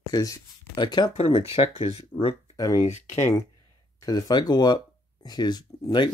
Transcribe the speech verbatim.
Because I can't put him in check because rook, I mean, he's king. Because if I go up, his knight